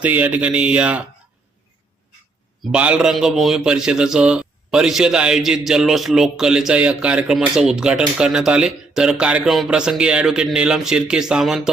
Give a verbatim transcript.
या ठिकाणी या बालरंगभूमी परिषदेचं परिषद आयोजित जल्लोष लोककलेचा या कार्यक्रमाचं उद्घाटन करण्यात आले। तर कार्यक्रमाप्रसंगी ॲडव्होकेट नीलम शिर्के सावंत